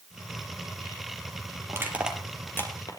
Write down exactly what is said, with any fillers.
(no speech)